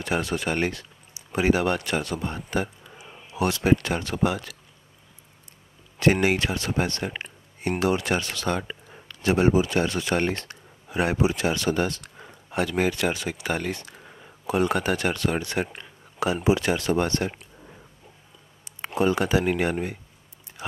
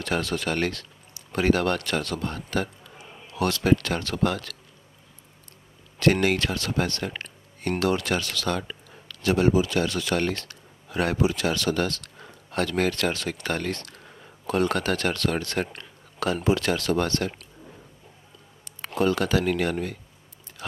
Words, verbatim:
चार सौ चालीस, फरीदाबाद चार सौ बहत्तर, होसपेट चार सौ पाँच, चेन्नई चार सौ पैंसठ, इंदौर चार सौ साठ, जबलपुर चार सौ चालीस, रायपुर चार सौ दस, अजमेर चार सौ इकतालीस, कोलकाता चार सौ अड़सठ, कानपुर चार सौ बासठ, कोलकाता निन्यानवे,